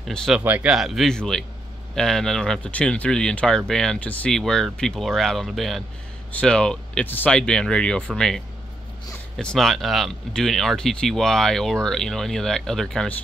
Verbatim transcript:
and stuff like that visually, and I don't have to tune through the entire band to see where people are at on the band. So it's a sideband radio for me. It's not um, doing R T T Y or you know any of that other kind of stuff.